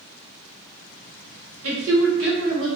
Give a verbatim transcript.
If you would give me